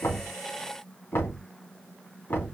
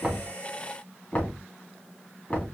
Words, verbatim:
(no speech)